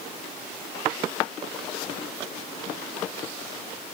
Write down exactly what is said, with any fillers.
(no speech)